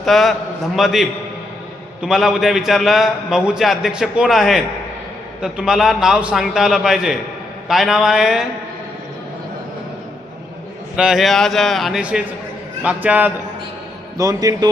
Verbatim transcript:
तर धम्मदीप तुम्हाला उद्या विचारलं महूचे अध्यक्ष कोण आहेत तर तुम्हाला नाव सांगता आलं पाहिजे. काय नाव आहे? तर हे आज अनिश्चित मागच्या दोन तीन टू